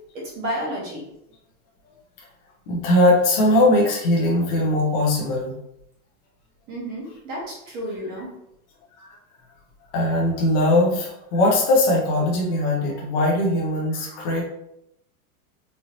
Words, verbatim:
It's biology. That somehow makes healing feel more possible. Mm-hmm. That's true, you know. And love, what's the psychology behind it? Why do humans crave?